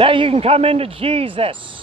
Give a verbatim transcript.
that you can come into Jesus.